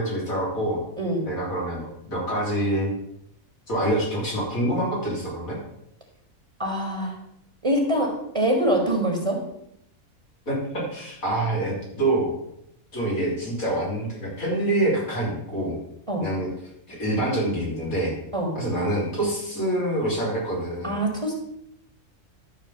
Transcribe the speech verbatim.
재밌어갖고 응. 내가 그러면 몇 가지 좀 알려줄게. 혹시 막 궁금한 것들 있어 그러면? 아, 일단 앱을 어떤 걸 써? 아, 앱도 좀 이게 진짜 완 그러니까 편리에 극한이 있고 어, 그냥 일반적인 게 있는데 어. 사실 나는 토스로 시작을 했거든. 아, 토스,